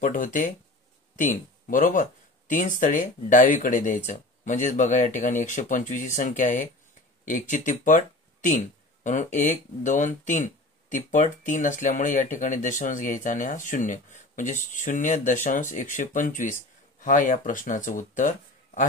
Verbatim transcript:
पट होते तीन, बरोबर. तीन स्थळे डावीकडे द्यायचं. म्हणजेच बघा या ठिकाणी एकशे पंचवीस ही संख्या आहे, एकची तिप्पट तीन, म्हणून एक दोन तीन, तिप्पट तीन असल्यामुळे या ठिकाणी दशांश घ्यायचा आणि हा शून्य, म्हणजे शून्य दशांश एकशे पंचवीस हा या प्रश्नाचं उत्तर आहे.